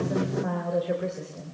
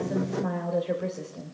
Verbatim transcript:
Millicent smiled at her persistence.